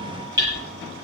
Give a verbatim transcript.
(no speech)